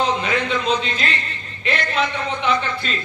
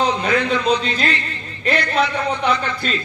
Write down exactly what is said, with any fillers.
नरेंद्र मोदी जी एकमात्र वो ताकत थी